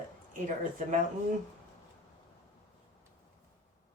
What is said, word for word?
Ada Earth the Mountain.